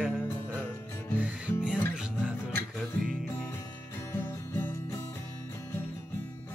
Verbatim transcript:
Мне нужна только ты.